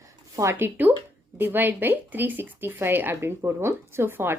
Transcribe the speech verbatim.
forty-two divide by three sixty-five அப்படின்னு போடுவோம். So